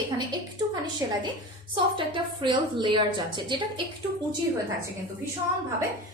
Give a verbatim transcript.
এখানে একটুখানি সেলাই দিয়ে সফট একটা ফ্রিল লেয়ার যাচ্ছে, যেটা একটু কুচি হয়ে থাকছে কিন্তু ভীষণ ভাবে